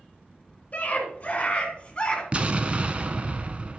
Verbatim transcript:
(no speech)